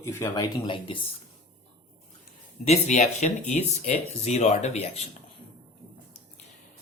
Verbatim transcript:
if you are writing like this, this reaction is a zero order reaction.